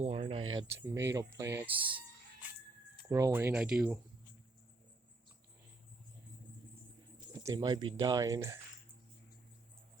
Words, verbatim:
corn. I had tomato plants growing. I do, but they might be dying.